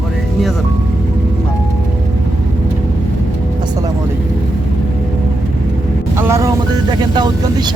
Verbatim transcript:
পরে নিয়ে যাবেন। আসসালামু আলাইকুম। আল্লাহর রহমতে দেখেন দাউদকান্দি